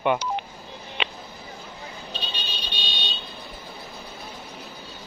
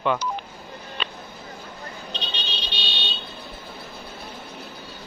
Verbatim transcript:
Pas.